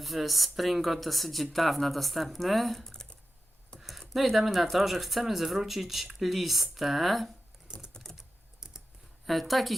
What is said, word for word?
w Springu od dosyć dawna dostępny. No i damy na to, że chcemy zwrócić listę takich